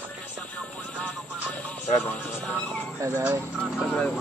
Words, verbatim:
Espérate, espérate. Espérate, espérate.